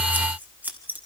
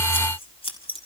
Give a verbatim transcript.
(no speech)